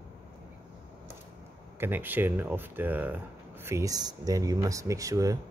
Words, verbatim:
connection of the face, then you must make sure